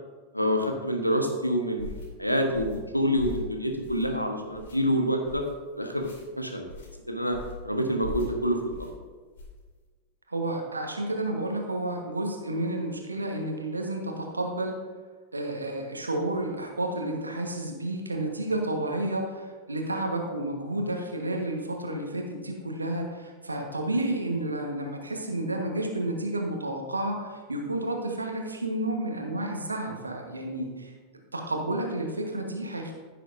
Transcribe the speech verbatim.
آه، واخدت من دراستي ومن حياتي ومن شغلي ومن دنيتي كلها علشان اديله الوقت ده، في الاخر فشل. حسيت ان انا رميت المجهود ده كله في الارض. هو عشان كده أنا باقول لك هو جزء من المشكلة إنك لازم تتقبّل آآ آآ شعور الإحباط اللي أنت حاسس بيه كنتيجة طبيعية لتعبك ومجهودك خلال الفترة اللي فاتت دي كلّها، فطبيعي إن ل لمّا تحس إن ده ما جاش بالنتيجة المتوقعة يكون رَد فعلك فيه نوع من أنواع الزعل، فيعني تقبُّلك للفكرة دي هيخ